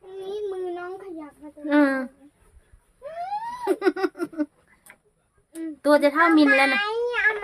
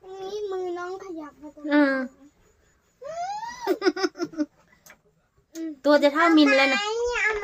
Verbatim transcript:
นี่มือน้องขยับมาตรงนี้ตัวจะเท่ามินแล้วนะ